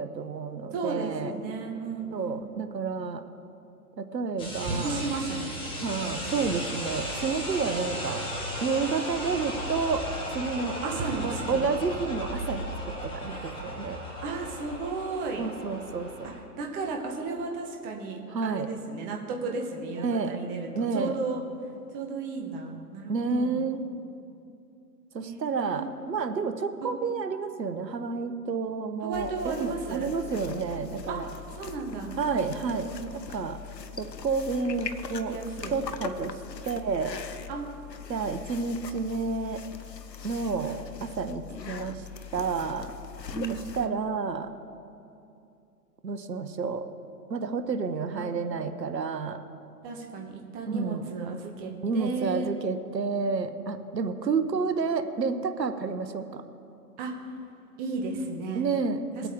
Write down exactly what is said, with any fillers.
だと思うので、そうですね、そうだから例えば、はあ、そうですね、その日はなんか夕方出ると次の朝に同じ日の朝に作ってくるんですよね。あ、すごい。そうそうそうそう。だからか、それは確かにあれですね、納得ですね。夕方に出るとちょうどちょうどいいんだ。ね。そしたらまあでも直行便ありますよね。ハワイ島も。ハワイ島もあります。ありますよね。だから。あ、そうなんだ。はいはい。なんか直行便を取ったとして、じゃあいちにちめの朝に着きました。そしたらどうしましょう。まだホテルには入れないから。確かに一旦荷物預けて、うん、荷物預けて、あ、でも空港でレンタカー借りましょうか。あ、いいですね。ね、